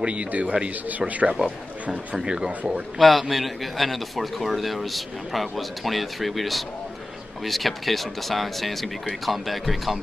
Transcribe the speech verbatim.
What do you do? How do you sort of strap up from, from here going forward? Well, I mean, I know the fourth quarter there was, you know, probably wasn't twenty to three. We just we just kept the case with the silent saying it's gonna be a great comeback, great comeback.